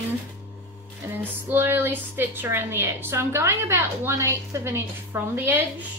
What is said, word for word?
and then slowly stitch around the edge. So I'm going about one eighth of an inch from the edge,